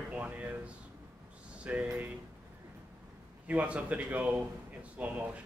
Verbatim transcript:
one is, say, he wants something to go in slow motion.